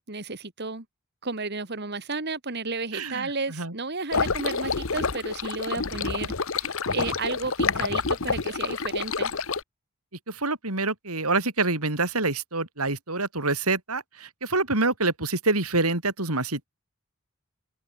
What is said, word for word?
Necesito comer de una forma más sana, ponerle vegetales. Ajá. No voy a dejar de comer masitas, pero sí le voy a poner, eh, algo picadito para que sea diferente. ¿Y qué fue lo primero que ahora sí que reinventaste la histo la historia, tu receta? ¿Qué fue lo primero que le pusiste diferente a tus masitas?